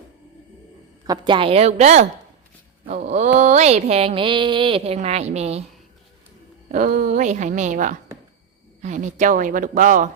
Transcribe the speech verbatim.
ขอบใจเด้อเด้อโอ้ยแพงนี่แพงมาอีเมย์โอ้ยหายแม่บ่หายแม่จอยบ่ลูกบ่